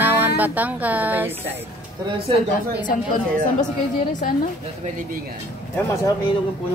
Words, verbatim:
Nawan Batangas. Saan ba si Kuya Jerry? Saan na? Sa may libingan. Eh, masarap iinom ng puno.